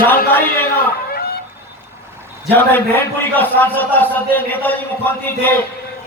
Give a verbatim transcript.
जानकारी लेना। जब मैं मैनपुरी का सांसद था, सदैव नेताजी मुख्यमंत्री थे,